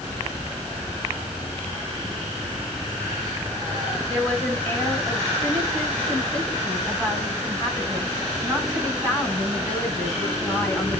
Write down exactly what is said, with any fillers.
There was an air of primitive simplicity about its inhabitants, not to be found in the villages which lie on the